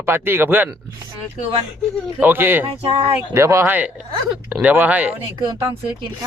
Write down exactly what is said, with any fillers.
ปาร์ตี้กับเพื่อนเออคือวันโอเคไม่ใช่เดี๋ยวพ่อให้เดี๋ยวพ่อให้นี่คือต้องซื้อกิน